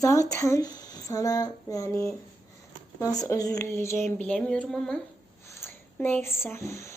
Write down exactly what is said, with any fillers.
Zaten sana yani nasıl özür dileyeceğimi bilemiyorum ama neyse.